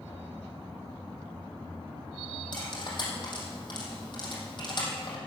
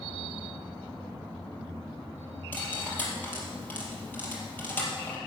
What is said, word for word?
(no speech)